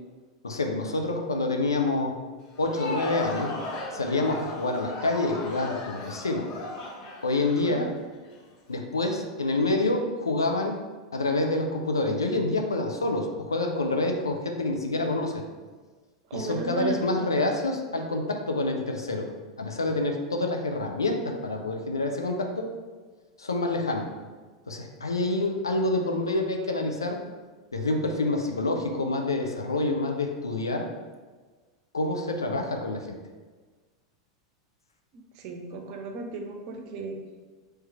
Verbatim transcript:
no sé, nosotros cuando teníamos ocho o nueve años salíamos a jugar a la calle y jugábamos con los vecinos. Hoy en día, después, en el medio, jugaban a través de los computadores. Y hoy en día juegan solos, juegan con redes, con gente que ni siquiera conocen. Y son cada vez más reacios al contacto con el tercero. A pesar de tener todas las herramientas para poder generar ese contacto, son más lejanos. Entonces, hay ahí algo de por medio que hay que analizar desde un perfil más psicológico, más de desarrollo, más de estudiar cómo se trabaja con la gente. Sí, concuerdo contigo porque